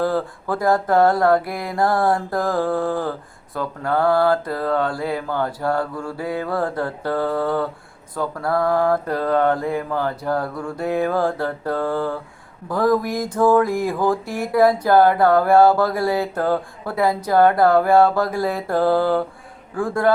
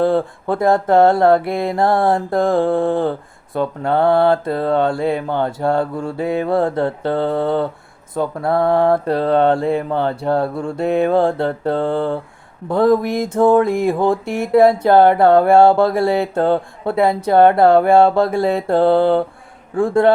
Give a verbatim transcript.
होते आता लागे नांत, स्वप्नात आले माझ्या गुरुदेव दत्त, स्वप्नात आले माझ्या गुरुदेव दत्त. भगवी झोळी होती त्यांच्या डाव्या बगलेत, हो त्यांच्या डाव्या बगलेत. रुद्रा